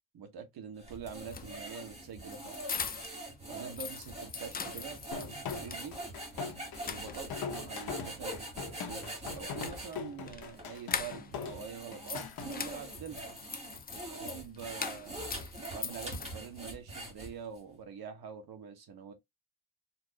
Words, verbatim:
واتاكد ان كل العمليات الماليه متسجله طبعا. بعدين بمسك الفلاشه كده دي وبضغط مثلا اي فرق او اي غلطات بعدلها او بعمل عليها تقارير ماليه شهريه وبراجعها والربع السنوات